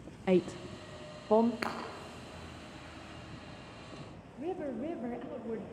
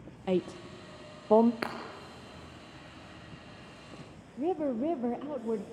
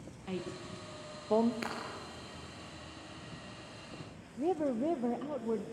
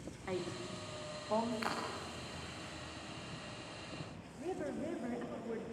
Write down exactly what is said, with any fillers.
Eight. Bomb. River, river, outward